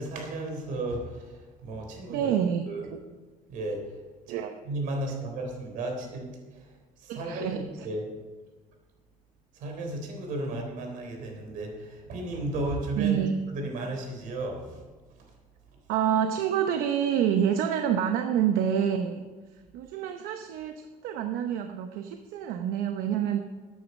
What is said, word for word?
사면서 뭐 친구들 네. 그 예 네. 만나서 반갑습니다. 살면 이제 살면서 친구들을 많이 만나게 되는데 B님도 주변에 네. 친구들이 많으시지요? 아 친구들이 예전에는 많았는데 요즘엔 사실 친구들 만나기가 그렇게 쉽지는 않네요. 왜냐면